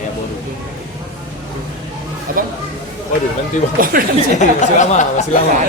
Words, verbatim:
baru tuh apa? Waduh, nanti Bapak masih lama, masih lama.